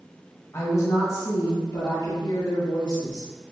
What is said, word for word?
I was not seen, but I could hear their voices.